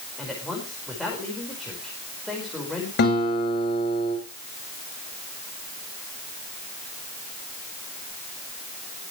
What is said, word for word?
And at once, without leaving the church, thanks for rent...